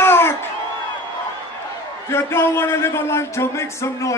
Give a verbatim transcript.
If you don't want to live a long time, make some noise.